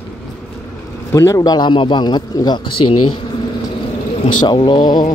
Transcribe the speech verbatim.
Bener udah lama banget nggak kesini. Masya Allah.